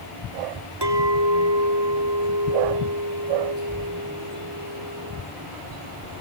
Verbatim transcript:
(no speech)